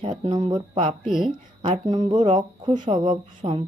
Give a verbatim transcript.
সাত নম্বর পাপী, আট নম্বর অক্ষ স্বভাব সম্পন্ন।